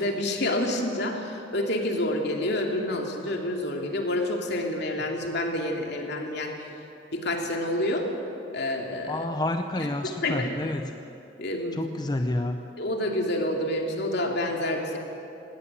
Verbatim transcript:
Bir şeye alışınca öteki zor geliyor, öbürüne alışınca öbürü zor geliyor. Bu arada çok sevindim evlendiğim için. Ben de yeni evlendim yani birkaç sene oluyor. Ee, Aa harika ya süper. Evet. Çok güzel ya. O da güzel oldu benim için. O da benzer bir şey.